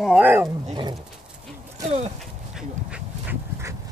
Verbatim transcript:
이거.